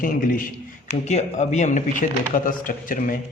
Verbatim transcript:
English, क्योंकि अभी हमने पीछे देखा था स्ट्रक्चर में